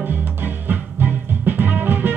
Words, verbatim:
(no speech)